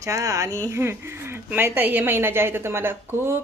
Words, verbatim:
अच्छा आणि माहीत आहे हे महिना जे आहे तर तुम्हाला खूप